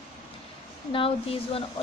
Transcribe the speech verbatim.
Now these one